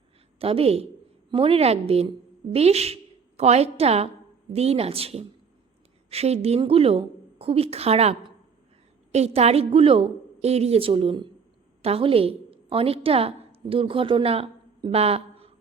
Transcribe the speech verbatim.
তবে মনে রাখবেন বেশ কয়েকটা দিন আছে, সেই দিনগুলো খুবই খারাপ। এই তারিখগুলো এড়িয়ে চলুন, তাহলে অনেকটা দুর্ঘটনা বা